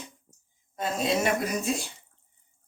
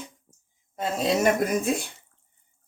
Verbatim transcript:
எண்ணெய் பிரிஞ்சு